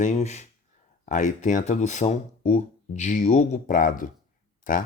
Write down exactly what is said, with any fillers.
desenhos, aí tem a tradução, o Diogo Prado, tá?